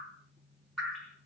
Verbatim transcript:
(no speech)